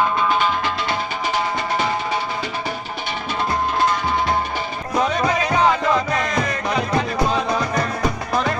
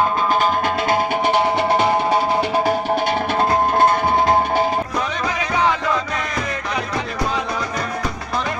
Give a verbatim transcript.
(no speech)